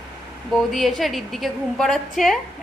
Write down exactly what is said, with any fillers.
বৌদি এসে রিদ্দিকে ঘুম পাড়াচ্ছে।